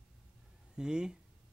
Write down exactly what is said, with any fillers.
E